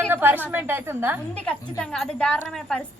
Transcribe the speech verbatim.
Punishment అవుతుందా? ఉంది ఖచ్చితంగా. అది దారుణమైన పరిస్థితి.